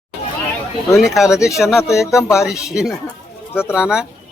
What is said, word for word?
दोन्ही खायला दीक्षा ना तो एकदम बारिश जत्रा ना